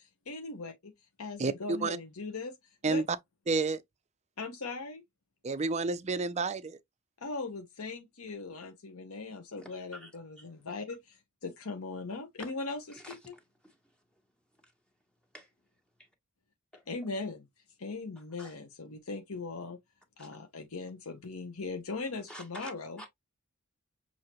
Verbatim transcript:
Anyway, as we go ahead Everyone and do this, let invited. I'm sorry. Everyone has been invited. Oh, well, thank you, Auntie Renee. I'm so glad everyone was invited to come on up. Anyone else is speaking? Amen. Amen. So we thank you all uh, again for being here. Join us tomorrow